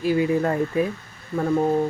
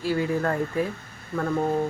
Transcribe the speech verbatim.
ఈ వీడియోలో అయితే మనము